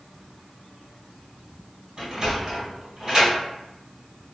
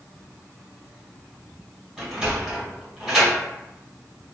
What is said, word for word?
(no speech)